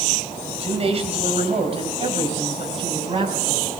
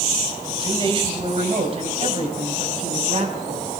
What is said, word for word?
Two nations were remote in everything but geographical.